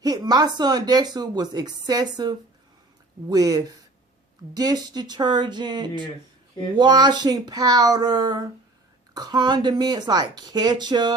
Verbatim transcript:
He, my son Dexter was excessive with dish detergent, yes. washing powder, condiments like ketchup.